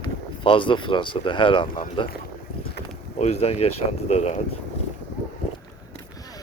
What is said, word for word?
fazla Fransa'da her anlamda. O yüzden yaşantı da rahat.